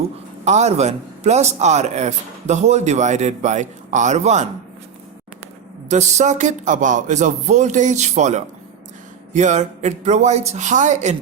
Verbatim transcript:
R one plus R F the whole divided by R one. The circuit above is a voltage follower. Here it provides high input